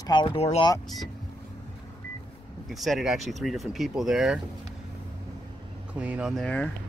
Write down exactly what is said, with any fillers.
Power door locks. You can set it actually three different people there. Clean on there.